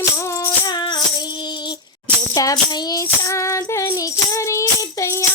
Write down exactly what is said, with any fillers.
મોરારી મોટા ભાઈએ સાધન કરી તૈયાર